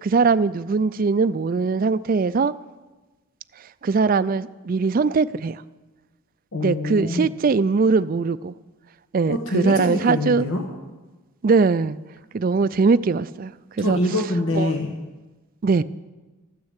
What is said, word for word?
그 사람이 누군지는 모르는 상태에서 그 사람을 미리 선택을 해요. 근데 오. 그 실제 인물은 모르고 네, 어, 그 사람의 사주 네, 너무 재밌게 봤어요. 그래서 이거 근데 어, 네.